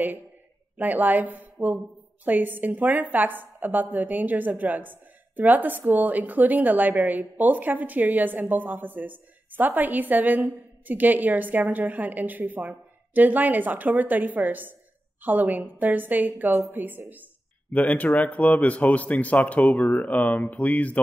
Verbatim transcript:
Nightlife will place important facts about the dangers of drugs throughout the school, including the library, both cafeterias, and both offices. Stop by E seven to get your scavenger hunt entry form. Deadline is October thirty-first, Halloween, Thursday. Go Pacers. The Interact Club is hosting Socktober. Um, please don't